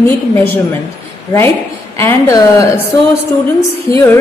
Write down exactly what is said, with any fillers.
need measurement, right? And uh, so students, here